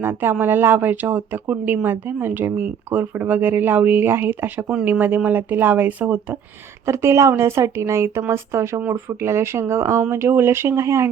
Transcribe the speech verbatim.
ना त्या मला लावायच्या होत्या कुंडीमध्ये, म्हणजे मी कोरफड वगैरे लावलेली आहेत अशा कुंडीमध्ये मला ते लावायचं होतं. तर ते लावण्यासाठी नाही तर मस्त अशा मोडफुटलेल्या शेंगा म्हणजे ओल्या शेंगा हे